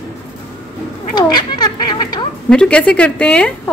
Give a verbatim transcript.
मिठू कैसे करते हैं?